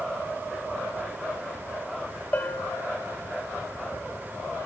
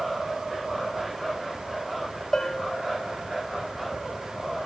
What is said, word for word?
(no speech)